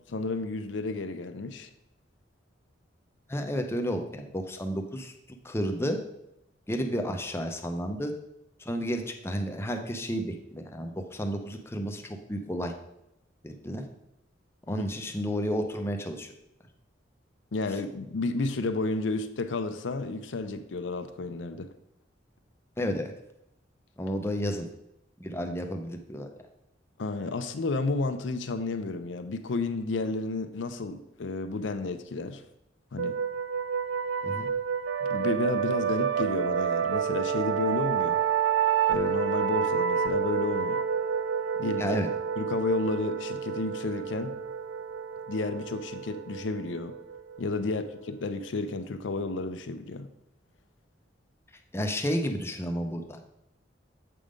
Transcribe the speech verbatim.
Sanırım yüzlere geri gelmiş. Ha, evet öyle oldu. Yani doksan dokuzu kırdı. Geri bir aşağıya sallandı. Sonra bir geri çıktı. Hani herkes şeyi bekliyor. Yani doksan dokuzu kırması çok büyük olay dediler. Onun için şimdi oraya oturmaya çalışıyor. Yani bir, bir süre boyunca üstte kalırsa yükselecek diyorlar altcoin'lerde. Evet evet. Ama o da yazın. Bir hal yapabilir diyorlar yani. Aynen. Aslında ben bu mantığı hiç anlayamıyorum ya. Bir coin diğerlerini nasıl e, bu denli etkiler? Hani Hı hı. bi- biraz, biraz garip geliyor bana yani. Mesela şeyde böyle olmuyor. E, normal borsada mesela böyle olmuyor. Diyelim Ya ki evet. Türk Hava Yolları şirketi yükselirken diğer birçok şirket düşebiliyor. Ya da diğer şirketler yükselirken Türk Hava Yolları düşebiliyor. Ya şey gibi düşün ama burada.